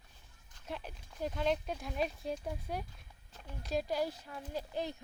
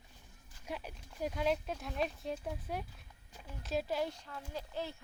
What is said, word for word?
এখানে একটা ধানের ক্ষেত আছে, যেটা এই সামনে এই